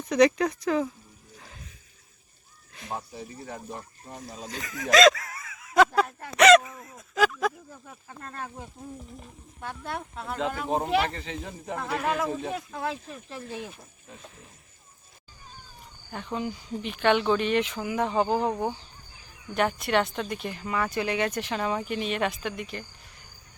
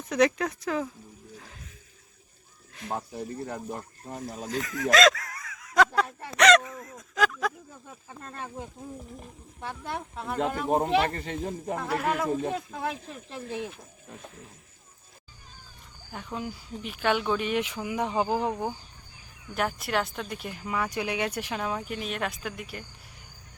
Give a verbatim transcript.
দেখতে পাচ্ছ বাচ্চা এদিকে রাত দশটার সময় মেলা দেখতে যায় যাতে গরম থাকে সেই জন্য এখন বিকাল গড়িয়ে সন্ধ্যা হব হব যাচ্ছি রাস্তার দিকে। মা চলে গেছে সোনামাকে নিয়ে রাস্তার দিকে।